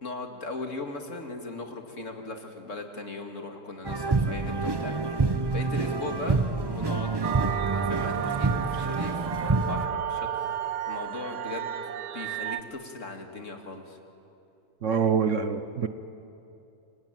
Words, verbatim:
نقعد أول يوم مثلا ننزل نخرج فيه ناخد لفة في البلد، تاني يوم نروح كنا نسهر في أي حتة وبتاع. بقية الأسبوع بقى بنقعد في مكان في الشريف على البحر على الشط. الموضوع بجد بيخليك تفصل عن الدنيا خالص. اه لا